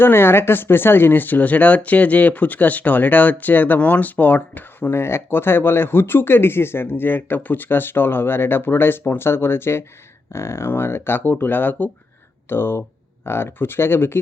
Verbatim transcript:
জন্য আর একটা স্পেশাল জিনিস ছিল, সেটা হচ্ছে যে ফুচকা স্টল। এটা হচ্ছে একদম অন স্পট, মানে এক কথায় বলে হুচুকে ডিসিশন যে একটা ফুচকা স্টল হবে। আর এটা পুরোটাই স্পন্সার করেছে আমার কাকু, টুলা কাকু। তো আর ফুচকাকে বিক্রি